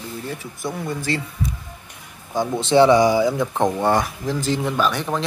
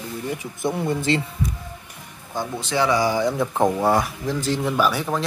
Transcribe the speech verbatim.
Đùi đĩa trục rỗng nguyên zin. Toàn bộ xe là em nhập khẩu uh, nguyên zin nguyên bản hết các bác nhé.